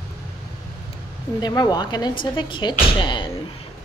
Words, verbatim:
And then we're walking into the kitchen.